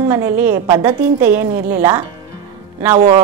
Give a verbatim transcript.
ಮನೆಯಲ್ಲಿ ಪದ್ಧತಿ ಅಂತ ಏನು ಇರಲಿಲ್ಲ. ನಾವು